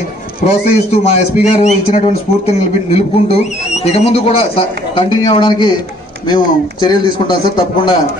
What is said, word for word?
ప్రోత్సహిస్తూ మా ఎస్పీ గారు ఇచ్చినటువంటి స్ఫూర్తిని నిలిపి నిలుపుకుంటూ ఇక ముందు కూడా కంటిన్యూ అవ్వడానికి మేము చర్యలు తీసుకుంటాం సార్. తప్పకుండా